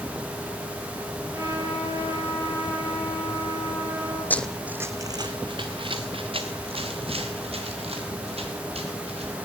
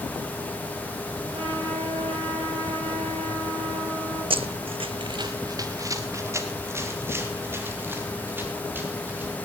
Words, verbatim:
(no speech)